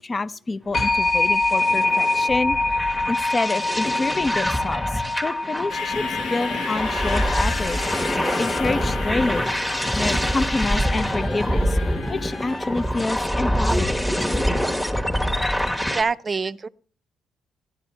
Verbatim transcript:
traps people into waiting for perfection instead of improving themselves. But relationships built on shared effort encourage learning, you know, compromise, and forgiveness, which actually feels empowering. Exactly.